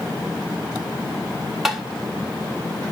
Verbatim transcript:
(no speech)